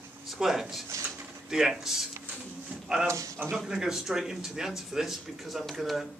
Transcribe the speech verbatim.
squared, dx. And I'm, I'm not going to go straight into the answer for this because I'm going to